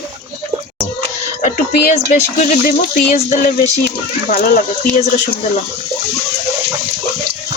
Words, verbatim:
একটু পেঁয়াজ বেশি করে দেবো, পেঁয়াজ দিলে বেশি ভালো লাগে, পেঁয়াজ রসুন দিলাম।